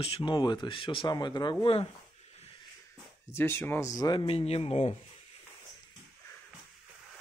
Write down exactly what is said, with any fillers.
Новое, то есть все самое дорогое здесь у нас заменено.